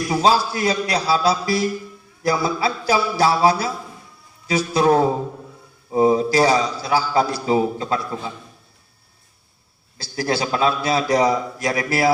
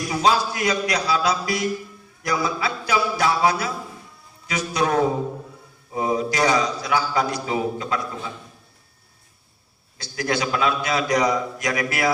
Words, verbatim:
situasi yang dihadapi yang mengancam nyawanya, justru uh, dia serahkan itu kepada Tuhan. Mestinya sebenarnya dia Yeremia